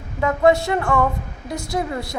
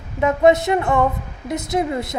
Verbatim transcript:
The question of distribution.